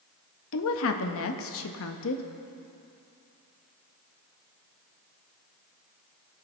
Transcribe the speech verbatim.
"And what happened next?" she prompted.